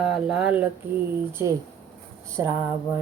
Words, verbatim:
લાલ કી જય. શ્રાવણ